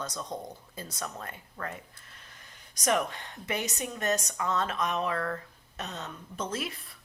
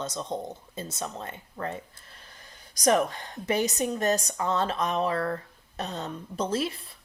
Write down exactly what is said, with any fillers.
as a whole in some way, right? So basing this on our um, belief